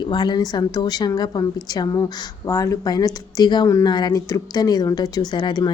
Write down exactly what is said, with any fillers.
వాళ్ళని సంతోషంగా పంపించాము, వాళ్ళు పైన తృప్తిగా ఉన్నారని తృప్తి అనేది ఉంటుంది చూసారా, అది